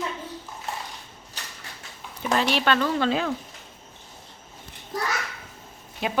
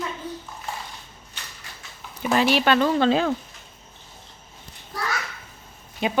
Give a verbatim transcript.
สบายดีปลาลุงก่อนเร็วอย่า